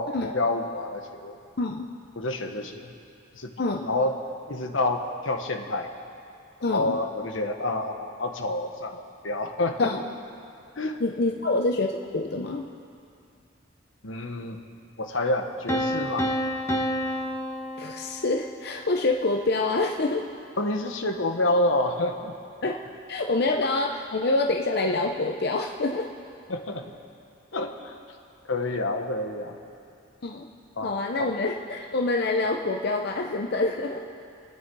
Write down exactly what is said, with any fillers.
一要五嘛那些，嗯，我就选这些，是，嗯，然后一直到跳现代，嗯，然后我就觉得啊，好丑，算了，不要。你你知道我是学什么舞的吗？嗯，我猜的爵士嘛。不是，我学国标啊。哦，你是学国标的哦。我们要不要，我们要不要等一下来聊国标？可以啊，可以啊。嗯，好啊，那我们我们来聊国标吧，等等。